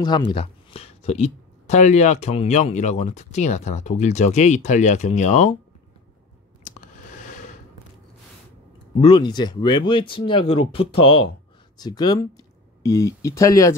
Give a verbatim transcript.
형사입니다. 그래서 이탈리아 경영이라고 하는 특징이 나타나. 독일 지역의 이탈리아 경영. 물론 이제 외부의 침략으로부터 지금 이 이탈리아